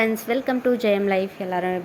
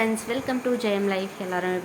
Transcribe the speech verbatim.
Friends, welcome to Jayam life. எல்லாரும்